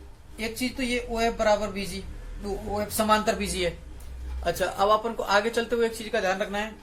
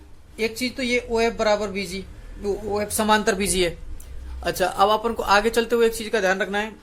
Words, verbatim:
एक चीज तो ये ओ एफ बराबर बीजी, ओ एफ समांतर बीजी है। अच्छा, अब अपन को आगे चलते हुए एक चीज का ध्यान रखना है,